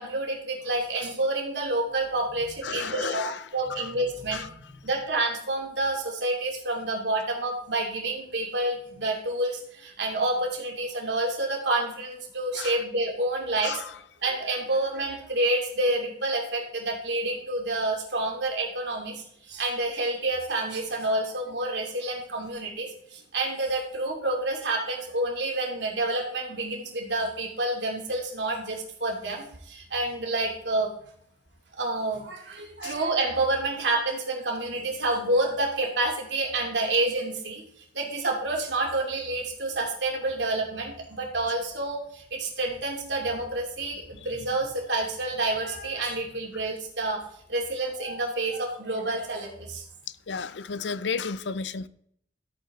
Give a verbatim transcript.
conclude it with like empowering the local population is a long-term investment that transforms the societies from the bottom up by giving people the tools and opportunities and also the confidence to shape their own lives. And empowerment creates the ripple effect that leading to the stronger economies and the healthier families and also more resilient communities. And the true progress happens only when the development begins with the people themselves, not just for them. And like uh, uh, true empowerment happens when communities have both the capacity and the agency. Like this approach not only leads to sustainable development, but also it strengthens the democracy, preserves the cultural diversity, and it will build the resilience in the face of global challenges. Yeah, it was a great information.